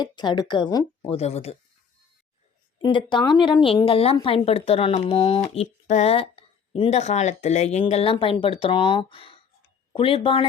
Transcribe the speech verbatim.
தடுக்கவும் உதவுது. இந்த தாமிரம் எங்கெல்லாம் பயன்படுத்துகிறோம் நம்ம இப்போ இந்த காலத்தில் எங்கெல்லாம் பயன்படுத்துகிறோம்? குளிர்பான